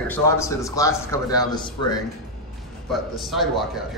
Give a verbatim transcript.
So obviously this glass is coming down this spring, but the sidewalk out here